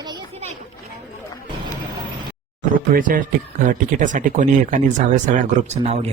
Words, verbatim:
Group वेच्या तिकीटासाठी कोणी एकाने जावे, सगळ्या ग्रुपचं नाव घ्या.